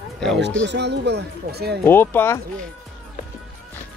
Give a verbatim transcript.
É, eu trouxe uma luva lá. Opa!